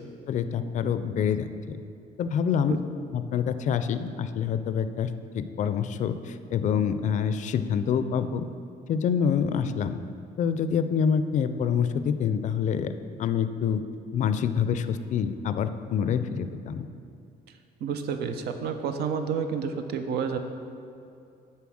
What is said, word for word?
করে চাপটা আরো বেড়ে যাচ্ছে। তো ভাবলাম আপনার কাছে আসি। আসলে হয়তোবা একটা সঠিক পরামর্শ এবং আ সিদ্ধান্তও পাবো। সেজন্য আসলাম। তো যদি আপনি আমাকে পরামর্শ দিতেন তাহলে আমি একটু মানসিকভাবে স্বস্তি আবার পুনরায় ফিরে পেতাম। বুঝতে পেরেছি। আপনার কথার মাধ্যমে কিন্তু সত্যিই বোঝা যা